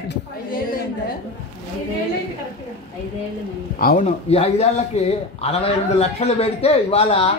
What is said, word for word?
అవును, ఈ ఐదేళ్లకి అరవై రెండు లక్షలు పెడితే ఇవాళ